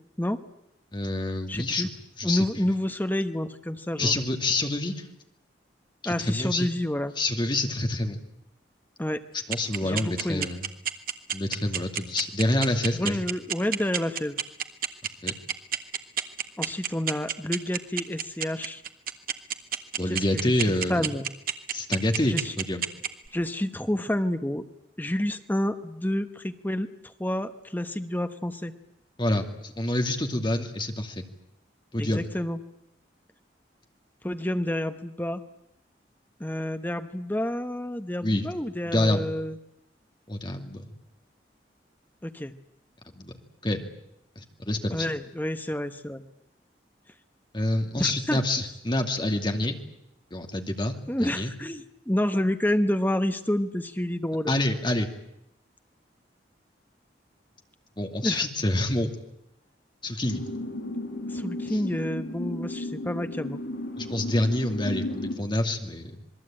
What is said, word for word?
Non? Heu, Je sais oui, je plus. je Un sais nouveau plus. nouveau soleil ou un truc comme ça, genre. Fissure de fissure de vie? Qui est Ah, très bon Fissure de aussi. vie, voilà. Fissure de vie, c'est très très bon. Ouais. Je pense, voilà, on le mettrait, euh, on le mettrait, voilà, top dix. Derrière la fève. Moi, je... Ouais, derrière la fève. Ouais. Ensuite, on a le gâté S C H. Bon, le gâté, euh, c'est un gâté, je faut dire. Je suis trop fan, gros. Julius un, deux, préquel, trois, classique du rap français. Voilà, on enlève juste Autobahn et c'est parfait. Podium. Exactement. Podium derrière Booba. Euh, derrière Booba, derrière oui, Booba ou derrière... derrière... Euh... Oh, derrière Booba. Ok. Derrière Booba. Ok. Respect. Ouais, oui, c'est vrai, c'est vrai. Euh, ensuite, Naps. Naps, allez, dernier. Il n'y aura pas de débat. Dernier. Non, je le mets quand même devant Harrystone parce qu'il est drôle. Allez, allez. Bon, ensuite, euh, bon. Soul King. Soul King, euh, bon, moi, c'est pas ma cam. Hein. Je pense dernier, on met, allez, on met devant Naps, mais...